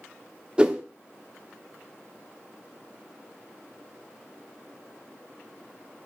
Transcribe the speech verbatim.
(no speech)